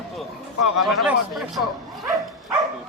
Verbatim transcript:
Oh, kamera